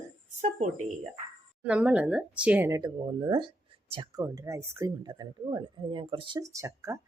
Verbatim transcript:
Support ചെയ്യുക. നമ്മളന്ന് ചെയ്യാനായിട്ട് പോകുന്നത് ചക്ക കൊണ്ടൊരു ഐസ്ക്രീം ഉണ്ടാക്കാനായിട്ട് പോവാണ്. ഞാൻ കുറച്ച് ചക്ക